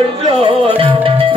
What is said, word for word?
(no speech)